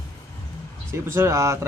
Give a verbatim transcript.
Sige po sir, uh,